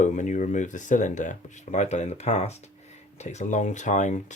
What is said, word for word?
When you remove the cylinder, which is what I've done in the past, it takes a long time